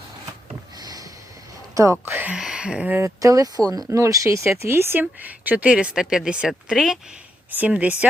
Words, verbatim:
Так, телефон нуль шістдесят вісім чотириста п'ятдесят три сімдесят